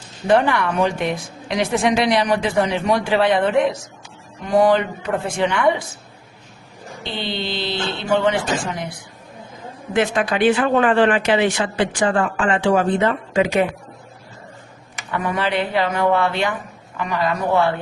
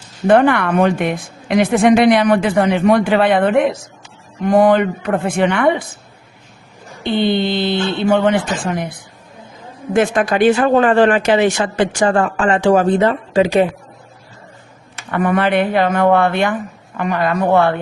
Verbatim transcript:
Dona, moltes. En este centre n'hi ha moltes dones molt treballadores, molt professionals i, i molt bones persones. Destacaries alguna dona que ha deixat petjada a la teua vida? Per què? A ma mare i a la meva àvia. A la meva àvia.